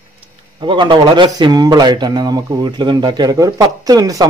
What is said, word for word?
അപ്പോൾ കണ്ടോ, വളരെ സിമ്പിളായിട്ട് തന്നെ നമുക്ക് വീട്ടിൽ ഇത് ഉണ്ടാക്കിയെടുക്കാം. ഒരു പത്ത് മിനിറ്റ്